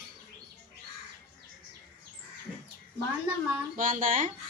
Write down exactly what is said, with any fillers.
బాగుందమ్మా. బాగుందా?